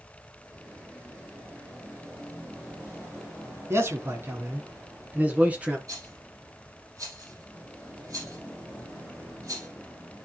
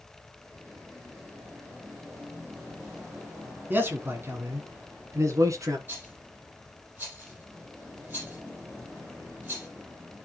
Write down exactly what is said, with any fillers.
"Yes," replied Calhoun, and his voice trembled.